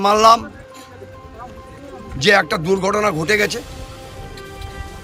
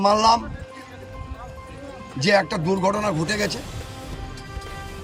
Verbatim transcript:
মানলাম যে একটা দুর্ঘটনা ঘটে গেছে,